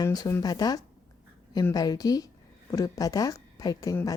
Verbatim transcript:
양손바닥, 왼발 뒤, 무릎바닥, 발등바닥,